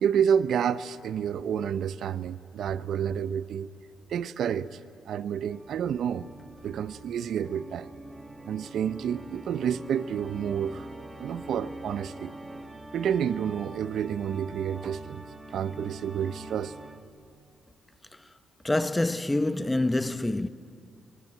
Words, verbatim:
You deserve gaps in your own understanding. That vulnerability takes courage. Admitting, I don't know, becomes easier with time. And strangely, people respect you more, you know, for honesty. Pretending to know everything only creates distance. Transparency builds trust. Trust is huge in this field.